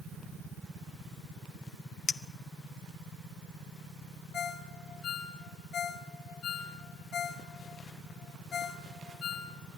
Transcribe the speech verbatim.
(no speech)